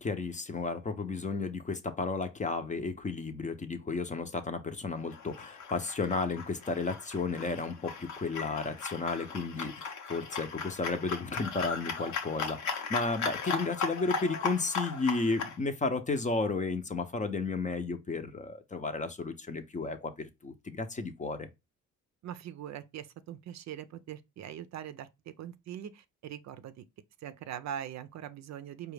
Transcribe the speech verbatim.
Chiarissimo, guarda, ho proprio bisogno di questa parola chiave, equilibrio. Ti dico, io sono stata una persona molto passionale in questa relazione, lei era un po' più quella razionale, quindi forse ecco, questo avrebbe dovuto impararmi qualcosa. Ma beh, ti ringrazio davvero per i consigli, ne farò tesoro e insomma farò del mio meglio per eh, trovare la soluzione più equa per tutti. Grazie di cuore. Ma figurati, è stato un piacere poterti aiutare e darti dei consigli e ricordati che se avrai ancora bisogno di me